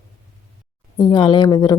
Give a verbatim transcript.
ఈ ఆలయం ఎదురుగా